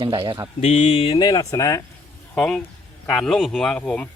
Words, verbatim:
ยังไงครับดีในลักษณะของการลงหัวครับผม